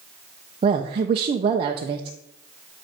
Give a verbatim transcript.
Well, I wish you well out of it.